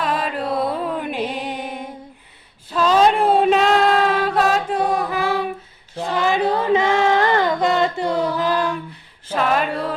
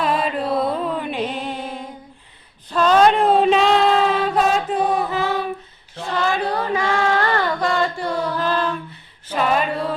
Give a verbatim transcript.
শরণে শরণাগতহং শরণাগতহং শরণ